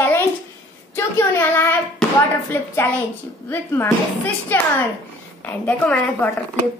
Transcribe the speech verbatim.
Challenge जो कि होने वाला है water flip challenge with my sister. And देखो मैंने वाटर फ्लिप